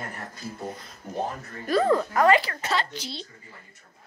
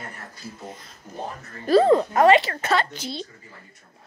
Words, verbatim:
Can't have people wandering. Ooh, I like your cut, G.